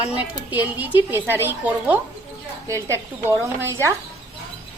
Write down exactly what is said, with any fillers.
অন্য একটু তেল দিয়েছি, প্রেসারেই করব। তেলটা একটু গরম হয়ে যাক।